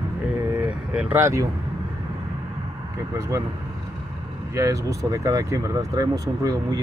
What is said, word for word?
eh, el radio, que pues bueno, ya es gusto de cada quien, ¿verdad? Traemos un ruido muy